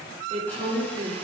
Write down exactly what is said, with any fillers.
It's home to